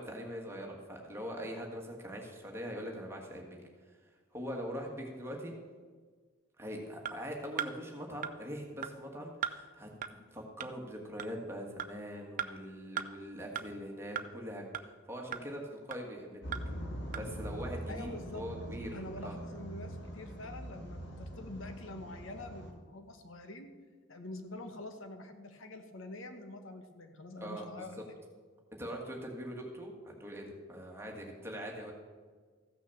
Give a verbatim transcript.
تقريبا هي صغيره، فاللي هو اي حد مثلا كان عايش في السعوديه هيقول لك انا بعشق البيك. هو لو راح البيك دلوقتي هي عاد اول ما يخش المطعم ريحه بس المطعم هتفكره بذكريات بقى زمان وال... والاكل اللي هناك وكل حاجه، فهو عشان كده تلقائي بيحب البيك. بس لو واحد ايوه جديد وهو بالظبط، كبير انا بلاحظ اه ان ناس كتير فعلا لما بترتبط باكله معينه وهم صغيرين، يعني بالنسبه لهم خلاص انا بحب الحاجه الفلانيه من المطعم الفلاني، خلاص انا مش اه هغير بالظبط. التاني. انت لو رحت وانت كبير ودقته هتقول ايه ده؟ آه عادي، طلع عادي اهو.